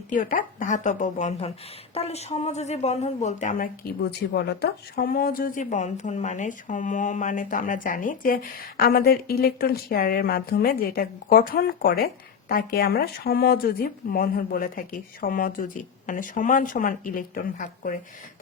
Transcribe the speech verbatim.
দ্বিতীয়টা ধাতব বন্ধন। তাহলে সমযোজী বন্ধন বলতে আমরা কি বুঝি বলতো? সমযোজী বন্ধন মানে সম মানে তো আমরা জানি যে আমাদের ইলেকট্রন শেয়ারের মাধ্যমে যেটা গঠন করে তাকে আমরা সমযোজী বন্ধন বলে থাকি। সমযোজী মানে সমান সমান ইলেকট্রন ভাগ করে।